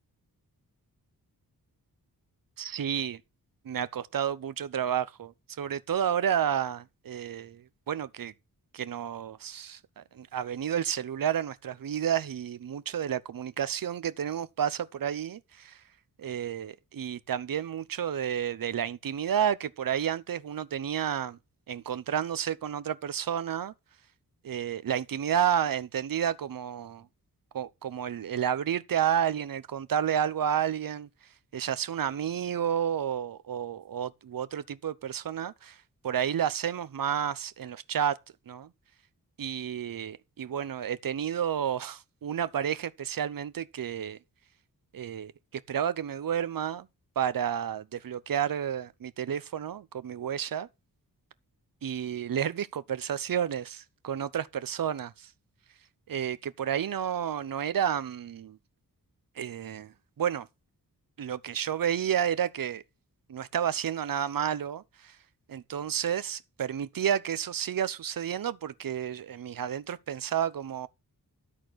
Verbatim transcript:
Sí, me ha costado mucho trabajo, sobre todo ahora, eh, bueno, que, que nos ha ha venido el celular a nuestras vidas y mucho de la comunicación que tenemos pasa por ahí, eh, y también mucho de, de la intimidad que por ahí antes uno tenía encontrándose con otra persona, eh, la intimidad entendida como, co- como el, el abrirte a alguien, el contarle algo a alguien, eh, ya sea un amigo o, o- o- u otro tipo de persona, por ahí la hacemos más en los chats, ¿no? Y, y bueno, he tenido una pareja especialmente que, eh, que esperaba que me duerma para desbloquear eh, mi teléfono con mi huella y leer mis conversaciones con otras personas, eh, que por ahí no, no era, mm, eh, bueno, lo que yo veía era que no estaba haciendo nada malo, entonces permitía que eso siga sucediendo porque en mis adentros pensaba como